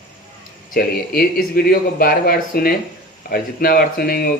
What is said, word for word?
चलिए इस वीडियो को बार बार सुने और जितना बार सुनेंगे